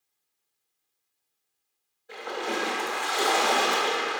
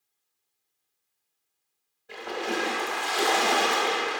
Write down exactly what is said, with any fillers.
(no speech)